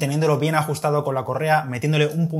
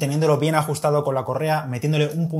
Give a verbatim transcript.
teniéndolo bien ajustado con la correa, metiéndole un